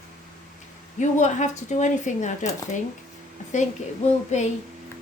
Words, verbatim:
You won't have to do anything, I don't think. I think it will be